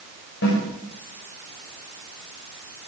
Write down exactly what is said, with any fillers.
(no speech)